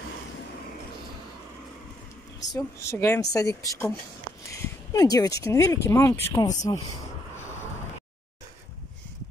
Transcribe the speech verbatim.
Все, шагаем в садик пешком. Ну, девочки на велике, мама пешком в основном.